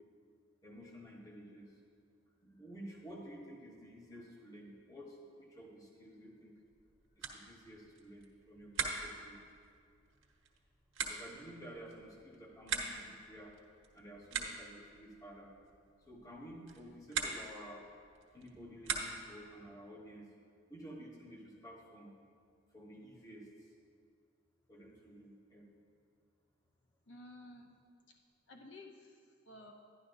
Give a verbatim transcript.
emotional intelligence. Which what do you think is the easiest to learn? What which of the skills do you think is the easiest to learn from your perspective? Because I believe that there are some skills that are more easier and there are some that are harder. So can we, for the sake of our anybody listening to and our audience, which one do you think they should start from from the easiest for them to learn? Yeah. Mm, I believe for